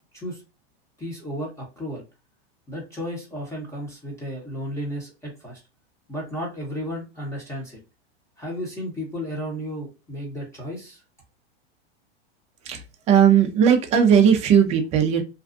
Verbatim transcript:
choose peace over approval. That choice often comes with a loneliness at first, but not everyone understands it. Have you seen people around you make that choice? Um, like a very few people, you